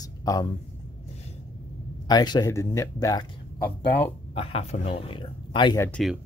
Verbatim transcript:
Um, I actually had to nip back about a half a millimeter. I had to